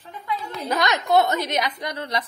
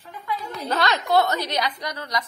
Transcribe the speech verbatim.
নহয়, kok, hindi, asla nun, last